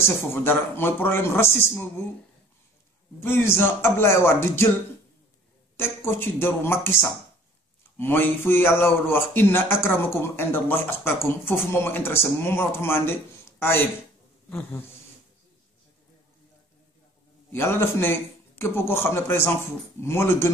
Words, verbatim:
c'est foofu dara mooy problème racisme bu président Abdoulaye Wade di jël teg ko ci deru Macky Sall mooy fu yàlla war wax inna akramakum indallahi atqakum foofu moom ma intéressé moom moo tax ma andi aaya bi yàlla daf ne képp koo xam ne par exemple moo la gën